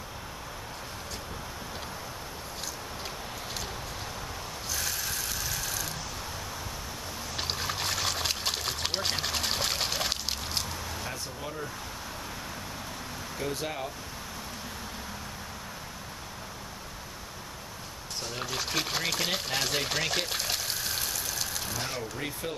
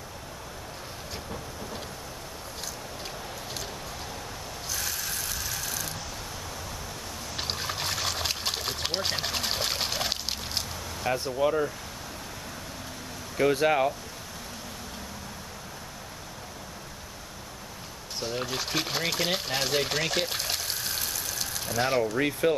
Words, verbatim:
It's working. As the water goes out, so they'll just keep drinking it, and as they drink it, and that'll refill it.